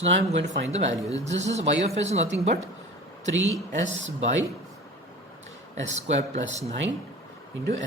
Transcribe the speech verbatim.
So now I'm going to find the value. This is y of s is nothing but three s by s square plus nine into